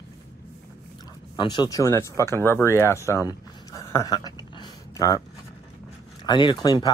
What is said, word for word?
I'm still chewing that fucking rubbery ass. Um, uh, I need a clean palate.